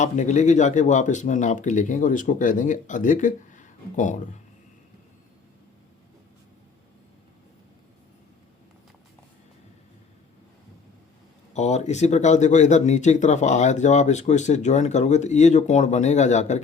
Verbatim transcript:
नाप निकलेगी जाके वो आप इसमें नाप के लिखेंगे और इसको कह देंगे अधिक कोण। और इसी प्रकार देखो इधर नीचे की तरफ आया, तो जब आप इसको इससे ज्वाइन करोगे तो ये जो कोण बनेगा जाकर